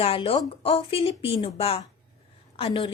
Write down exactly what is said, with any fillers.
Tagalog o Filipino ba? Ano